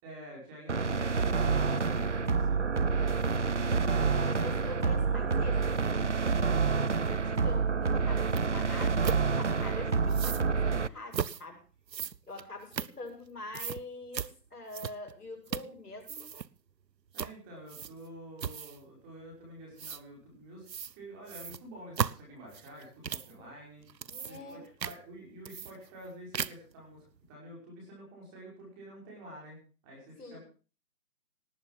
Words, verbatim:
É, que ainda... Eu acabo escutando mais uh, YouTube mesmo. É, então, eu tô, eu tô, eu tô me direcionando ao YouTube Music, olha, é muito bom, eles conseguem baixar, escuta offline. É. E o Spotify, às vezes, você quer escutar música que tá no YouTube e você não consegue porque não tem lá, né? Aí você Sim. fica